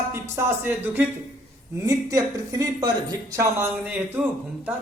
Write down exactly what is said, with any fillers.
पिप्सा से दुखित नित्य पृथ्वी पर भिक्षा मांगने हेतु घूमता